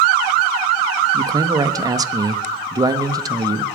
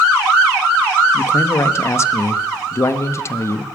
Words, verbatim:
You claim the right to ask me, do I mean to tell you?